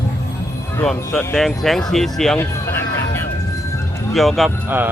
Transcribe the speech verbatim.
ร่วมแสดงแสงสีเสียงเกี่ยวกับ